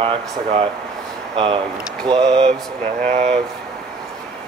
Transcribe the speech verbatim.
I got um, gloves, and I have